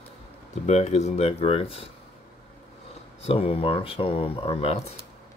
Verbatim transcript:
The back isn't that great. Some of them are, some of them are not.